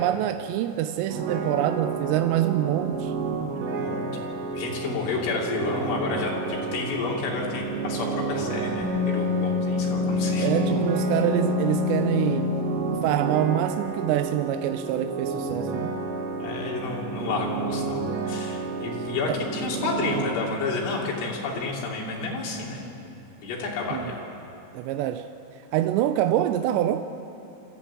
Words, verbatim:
Na quinta, sexta temporada, fizeram mais um monte. Gente que morreu, que era vilão, agora já tipo, tem vilão que agora tem a sua própria série, né? Virou bonzinho, sei lá, não sei. É, tipo, os caras, eles, eles querem farmar o máximo que dá em cima daquela história que fez sucesso. Né? É, eles não, não largam isso, não. E, e eu aqui tinha os quadrinhos, né? Dava pra dizer, não, porque tem os quadrinhos também, mas mesmo assim, né? Podia ter acabado, né? É verdade. Ainda não acabou? Ainda tá rolando?